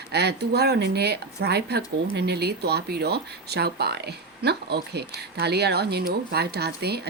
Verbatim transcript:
အဲ तू ကတော့နည်းနည်း bright ဘက်ကိုနည်းနည်းလေးသွားပြီးတော့ရောက်ပါတယ်နော် okay ဒါလေးကတော့ညင်တို့ writer သင်